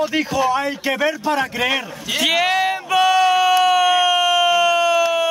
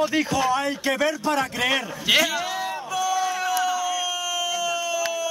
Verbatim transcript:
Dijo, hay que ver para creer. ¡Tiempo!